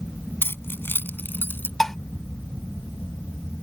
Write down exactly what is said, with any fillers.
(no speech)